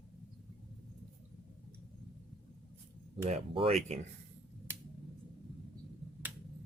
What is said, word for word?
without breaking.